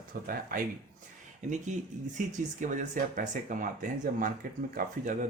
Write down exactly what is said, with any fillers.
होता है आईवी, यानी कि इसी चीज़ की वजह से आप पैसे कमाते हैं। जब मार्केट में काफ़ी ज़्यादा